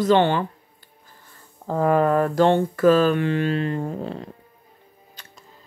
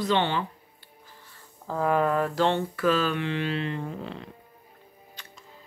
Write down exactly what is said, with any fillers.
Hein. Euh, donc, euh,